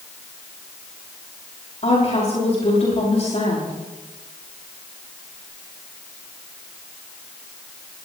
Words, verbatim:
Our castle was built upon the sand.